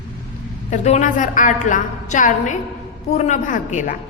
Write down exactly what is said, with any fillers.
तर दोन हजार आठला चारने पूर्ण भाग केला.